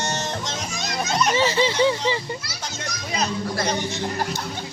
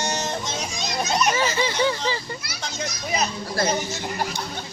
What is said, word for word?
Tanggal ko yan.